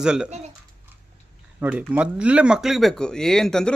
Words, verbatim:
ನೋಡಿ ಮೊದಲೇ ಮಕ್ಕಳಿಗೆ ಬೇಕು ಏನು ತಂದ್ರು